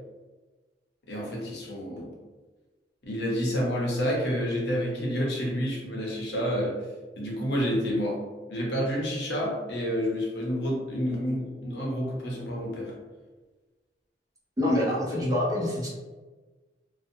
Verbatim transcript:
Et en fait, ils sont il a dit: «Serre-moi le sac», heu, j'étais avec Elliott chez lui, je fumais la chicha, heu et du coup, moi, j'ai été bon, j'ai perdu une chicha et heu, je me suis pris une gros une une une un gros coup de pression par mon père. Non, mais là, en fait, je me rappelle, cette